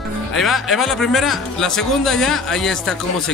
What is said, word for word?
Ahí va, ahí va la primera, la segunda ya, ahí está cómo se